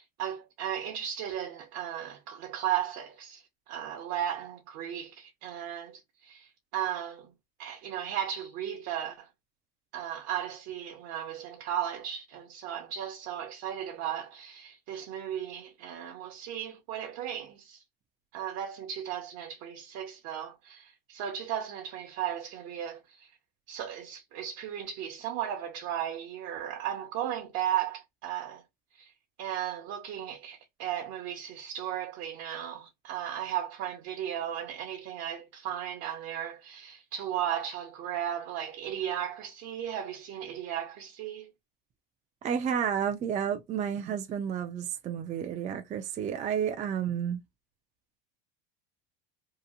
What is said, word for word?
I, I'm interested in uh, the classics, uh, Latin, Greek, and um, you know, I had to read the uh, Odyssey when I was in college, and so I'm just so excited about this movie, and we'll see what it brings. Uh, that's in two thousand twenty-six, though. So two thousand twenty-five is going to be a so it's it's proving to be somewhat of a dry year. I'm going back uh, and looking at movies historically now. Uh, I have Prime Video, and anything I find on there to watch, I'll grab. Like Idiocracy. Have you seen Idiocracy? I have. Yeah, my husband loves the movie Idiocracy. I um.